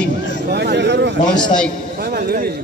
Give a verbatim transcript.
One strike.